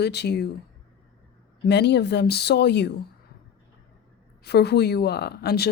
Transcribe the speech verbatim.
to you. Many of them saw you for who you are and just